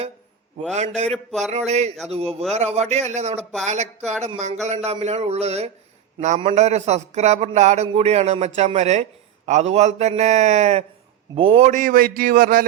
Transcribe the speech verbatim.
വേണ്ടവർ പറഞ്ഞോളി. അത് വേറെ എവിടെയല്ല, നമ്മുടെ പാലക്കാട് മംഗളം ഡാമിലാണ് ഉള്ളത്. നമ്മുടെ ഒരു സബ്സ്ക്രൈബറിൻ്റെ ആടും കൂടിയാണ് മച്ചാന്മാരെ. അതുപോലെ തന്നെ ബോഡി വെയിറ്റ് പറഞ്ഞാൽ